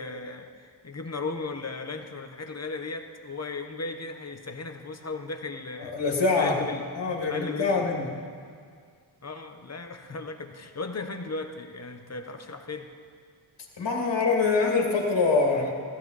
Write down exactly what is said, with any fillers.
جبنه رومي ولا لانشون ولا الحاجات الغاليه ديت، هو يقوم جاي كده هيستهينها في الفسحه ويقوم داخل على ساعه اه بيعمل ساعه منه. اه لا لا كده الواد ده فين دلوقتي؟ يعني انت ما تعرفش راح فين؟ ما اعرف، انا الفتره